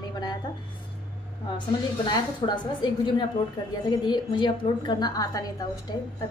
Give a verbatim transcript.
नहीं बनाया था, समझ लीजिए बनाया था थोड़ा सा, बस एक वीडियो मैंने अपलोड कर दिया था कि मुझे अपलोड करना आता नहीं था उस टाइम।